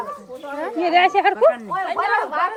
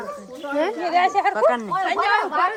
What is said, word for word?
પકડ ને